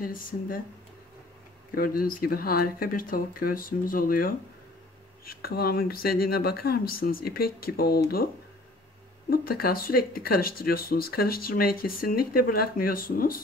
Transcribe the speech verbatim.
içerisinde. Gördüğünüz gibi harika bir tavuk göğsümüz oluyor. Şu kıvamın güzelliğine bakar mısınız? İpek gibi oldu. Mutlaka sürekli karıştırıyorsunuz. Karıştırmayı kesinlikle bırakmıyorsunuz.